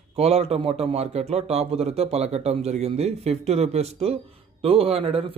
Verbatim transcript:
Kolar tomato మార్కెట్లో top ధరతో పలకటం జరిగింది. Fifty rupees to two hundred and